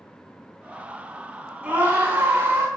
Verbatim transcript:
(no speech)